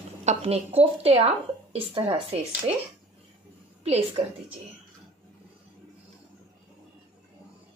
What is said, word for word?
अपने कोफ्ते आप इस तरह से इस पे प्लेस कर दीजिए।